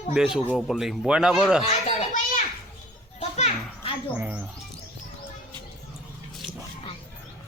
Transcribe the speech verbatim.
બે છોકરો ઉપર લઈ બોય ના પર